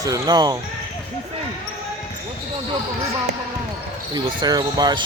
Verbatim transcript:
Should've known. He was terrible by